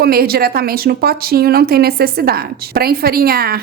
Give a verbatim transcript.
comer diretamente no potinho, não tem necessidade. Para enfarinhar,